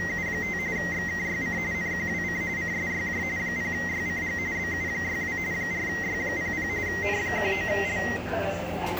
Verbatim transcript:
Next, please,